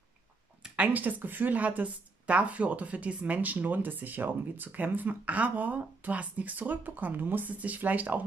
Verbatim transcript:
eigentlich das Gefühl hattest, dafür oder für diesen Menschen lohnt es sich ja irgendwie zu kämpfen, aber du hast nichts zurückbekommen. Du musstest dich vielleicht auch